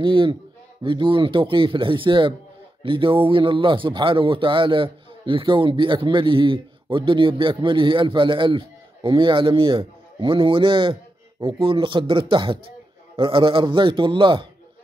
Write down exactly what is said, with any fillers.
بدون توقيف الحساب لدواوين الله سبحانه وتعالى للكون بأكمله والدنيا بأكمله ألف على ألف ومئة على مئة. ومن هنا نقول قد ارتحت، أرضيت الله